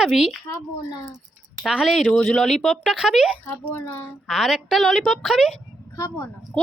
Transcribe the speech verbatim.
খাবি? খাবো না। তাহলে এই রোজ ললিপপটা খাবি? খাবো না। আর একটা ললিপপ খাবি? খাবো না।